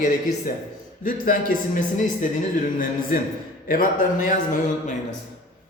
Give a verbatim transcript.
gerekirse lütfen kesilmesini istediğiniz ürünlerinizin ebatlarını yazmayı unutmayınız.